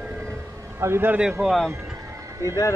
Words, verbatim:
अब इधर देखो आप, इधर